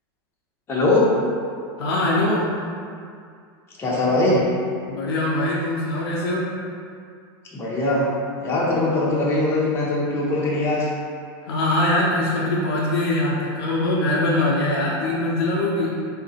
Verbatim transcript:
Hello. हाँ hello. कैसा भाई? बढ़िया हूँ भाई, तुम सुनाओ कैसे हो। बढ़िया। यार तेरे को पता तो लगा ही होगा कि मैं तेरे को क्यों कॉल करी आज। हाँ हाँ यार, खुशखबरी पहुंच गई है यहाँ तक। ओ हो, घर बनवा लिया यार, तीन मंजिला वो भी।